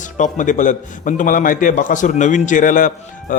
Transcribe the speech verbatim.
टॉपमध्ये पळत. पण तुम्हाला माहिती आहे बकासूर नवीन चेहऱ्याला